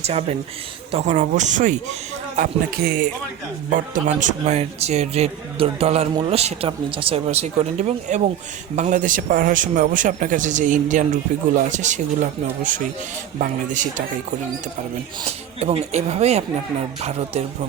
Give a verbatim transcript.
যাবেন তখন অবশ্যই আপনাকে বর্তমান সময়ের যে রেট ডলার মূল্য সেটা আপনি যাচাই বাছাই করে নেবেন এবং বাংলাদেশে পার হওয়ার সময় অবশ্যই আপনার কাছে যে ইন্ডিয়ান রুপিগুলো আছে সেগুলো আপনি অবশ্যই বাংলাদেশি টাকায় করে নিতে পারবেন এবং এভাবেই আপনি আপনার ভারতের